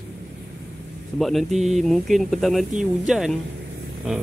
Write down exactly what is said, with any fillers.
Sebab nanti mungkin petang nanti hujan. Ha.